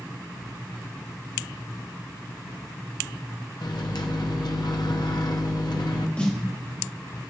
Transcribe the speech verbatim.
(no speech)